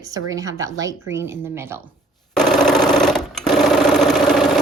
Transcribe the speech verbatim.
So we're gonna have that light green in the middle.